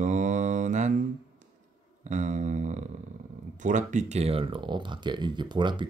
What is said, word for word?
연한 어, 보랏빛 계열로 바뀌어요. 이게 보랏빛